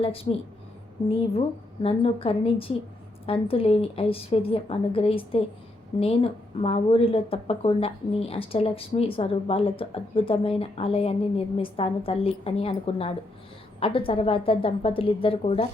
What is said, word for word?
లక్ష్మి, నీవు నన్ను కరుణించి అంతులేని ఐశ్వర్యం అనుగ్రహిస్తే నేను మా ఊరిలో తప్పకుండా నీ అష్టలక్ష్మి స్వరూపాలతో అద్భుతమైన ఆలయాన్ని నిర్మిస్తాను తల్లి అని అనుకున్నాడు. అటు తర్వాత దంపతులిద్దరు కూడా